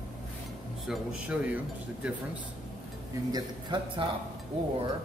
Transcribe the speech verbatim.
So we'll show you the difference. You can get the cut top or